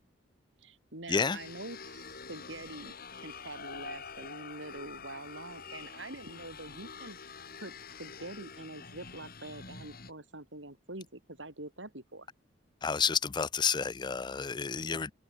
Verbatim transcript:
Now, Yeah. I know spaghetti can probably last a little while long, and I didn't know that you can put spaghetti in a Ziploc bag and or something and freeze it, 'cause I did that before. I was just about to say, uh, y you ever